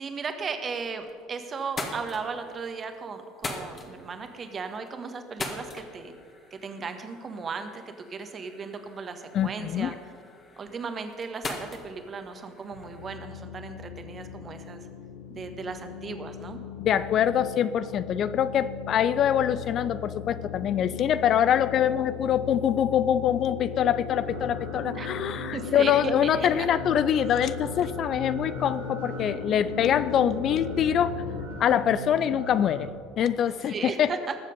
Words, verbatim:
Sí, mira que, eh, eso hablaba el otro día con con mi hermana, que ya no hay como esas películas que te que te enganchan como antes, que tú quieres seguir viendo como la Ujú. secuencia. Últimamente las sagas de películas no son como muy buenas, no son tan entretenidas como esas de de las antiguas, ¿no? De acuerdo, cien por ciento. Yo creo que ha ido evolucionando, por supuesto, también el cine, pero ahora lo que vemos es puro pum, pum, pum, pum, pum, pum, pum, pistola, pistola, pistola, pistola. Que uno, uno Sí. termina aturdido. Entonces, ¿sabes? Es muy cómico porque le pegan dos mil tiros a la persona y nunca muere. Entonces, Sí.